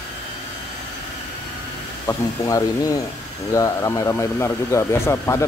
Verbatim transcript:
Pas mumpung hari ini nggak ramai-ramai benar juga, biasa padat